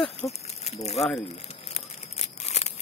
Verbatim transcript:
Bogari.